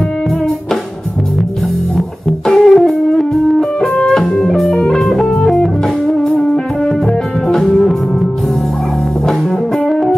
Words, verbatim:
(no speech)